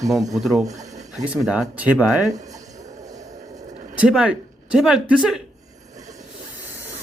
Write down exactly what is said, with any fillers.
한번 보도록 하겠습니다. 제발 제발 제발 드슬